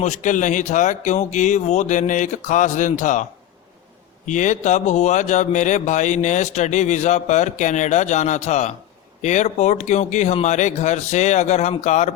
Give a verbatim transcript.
मुश्किल नहीं था क्योंकि वो दिन एक ख़ास दिन था। ये तब हुआ जब मेरे भाई ने स्टडी वीज़ा पर कनाडा जाना था। एयरपोर्ट क्योंकि हमारे घर से अगर हम कार